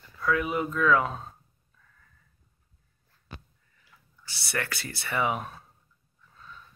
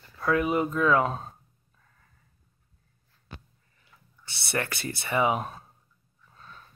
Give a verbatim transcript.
Pretty little girl. Sexy as hell.